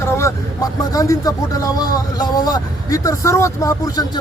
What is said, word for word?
करावं, महात्मा गांधींचा फोटो लावा लावावा, इतर सर्वच महापुरुषांचे